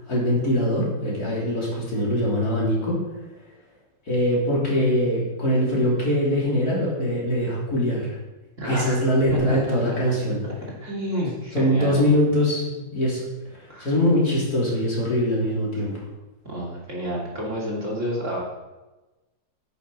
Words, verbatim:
al ventilador, el- a- los costeños lo llaman abanico, eh, porque con el frío que le genera lo- le, le deja culiar. Esa es la letra de toda la canción. Son dos Genial. minutos y es, eso es muy chistoso y es horrible al mismo tiempo. Ah, genial. ¿Cómo es entonces? Ah,